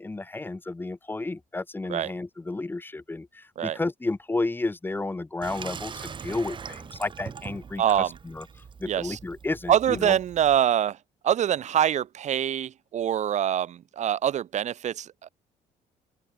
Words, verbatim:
in the hands of the employee. That's in, in the Right. hands of the leadership, and Right. because the employee is there on the ground level to deal with things, like that angry Um, customer that the yes. leader isn't, Other you know than, uh other than higher pay or, um, uh, other benefits, uh